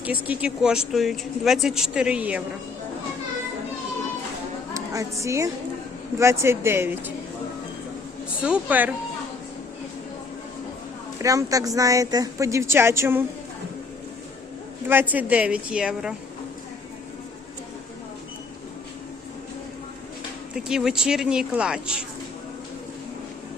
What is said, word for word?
Скільки коштують? двадцять чотири євро. А ці двадцять дев'ять. Супер! Прям так, знаєте, по-дівчачому. двадцять дев'ять євро. Такий вечірній клач.